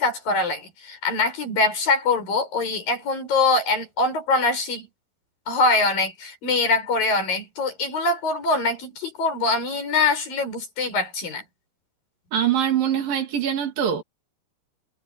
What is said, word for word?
কাজ করা লাগে, আর নাকি ব্যবসা করব। ওই এখন তো এন্টারপ্রেনারশিপ হয় অনেক, মেয়েরা করে অনেক, তো এগুলা করব নাকি কি করব আমি না আসলে বুঝতেই পারছি না। আমার মনে হয় কি জানো তো,